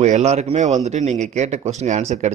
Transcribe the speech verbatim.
எல்லாருக்குமே வந்துட்டு நீங்கள் கேட்ட கொஸ்டின் ஆன்சர் கிடைச்சி